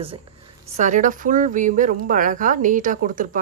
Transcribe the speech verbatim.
சாரியோட ஃபுல் வியூமே ரொம்ப அழகா நீட்டா கொடுத்திருப்பாங்க.